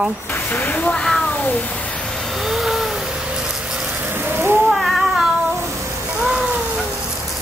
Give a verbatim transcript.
Wow! Wow!